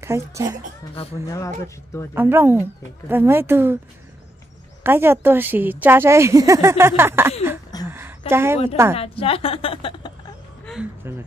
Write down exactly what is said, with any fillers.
khai cha ông rồng là mấy tu cái cho tôi chỉ cha chơi cha hay một tảng